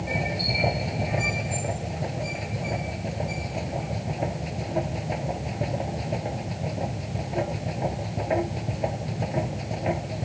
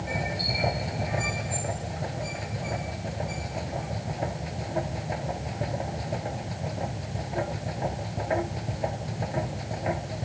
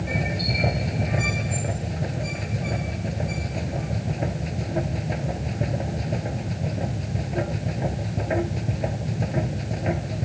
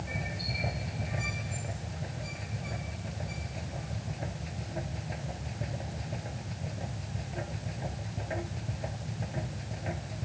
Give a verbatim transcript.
(no speech)